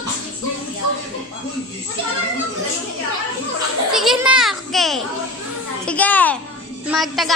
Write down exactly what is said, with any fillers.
Sige na, okay. Sige, magtaga.